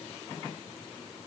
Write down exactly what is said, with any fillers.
(no speech)